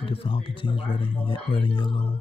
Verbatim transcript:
different hockey teams, red and red and yellow.